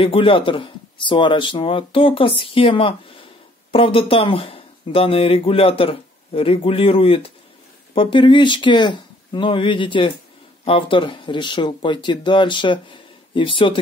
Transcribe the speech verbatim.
Регулятор сварочного тока, схема. Правда, там данный регулятор регулирует по первичке, но видите, автор решил пойти дальше и все-таки